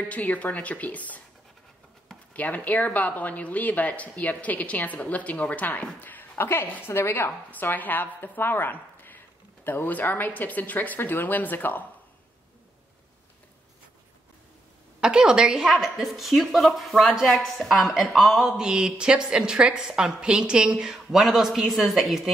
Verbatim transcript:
to your furniture piece. If you have an air bubble and you leave it, you have to take a chance of it lifting over time. Okay, so there we go. So I have the flower on. Those are my tips and tricks for doing whimsical. Okay, well there you have it. This cute little project um, and all the tips and tricks on painting one of those pieces that you think